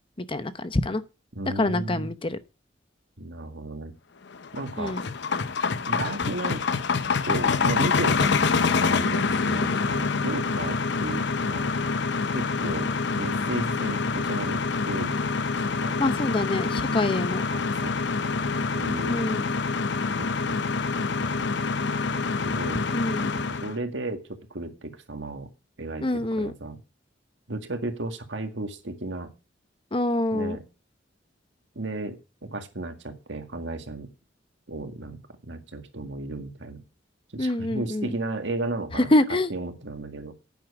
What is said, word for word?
みたいな感じかな。だから何回も見てる。なるほどね。なんか、うん、なんとなくまあそうだね、社会への。うん。うん。それでちょっと狂っていく様を描いてるからさ、どっちかというと社会風刺的な、ね、で、おかしくなっちゃって犯罪者をなんかなっちゃう人もいるみたいな。ちょっと社会風刺的な映画なのかなって勝手に思ってたんだけど。